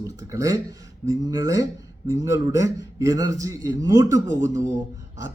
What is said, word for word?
സുഹൃത്തുക്കളെ, നിങ്ങളെ നിങ്ങളുടെ എനർജി എങ്ങോട്ട് പോകുന്നുവോ